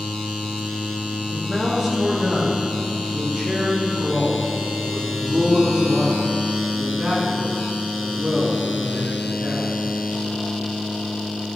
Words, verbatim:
Malice toward none, in charity for all, with the Lord of life, with backward as well.